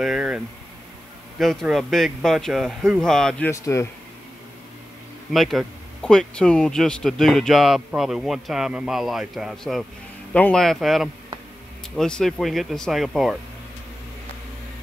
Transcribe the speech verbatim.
there and go through a big bunch of hoo-ha just to make a quick tool just to do the job probably one time in my lifetime. So don't laugh at them. Let's see if we can get this thing apart.